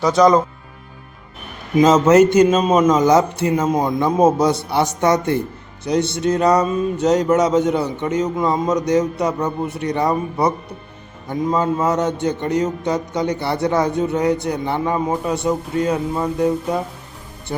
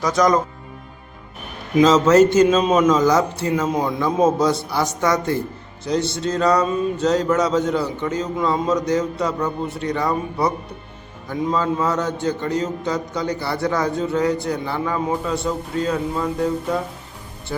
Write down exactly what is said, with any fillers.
તો ચાલો. ન ભયથી નમો, ન લાભથી નમો, નમો બસ આસ્થાથી. જય શ્રી રામ, જય બડા બજરંગ. કળિયુગનો અમર દેવતા પ્રભુ શ્રી રામ ભક્ત હનુમાન મહારાજ જે કળિયુગ તાત્કાલિક હાજરા હજુર રહે છે. નાના મોટા સૌ પ્રિય હનુમાન દેવતા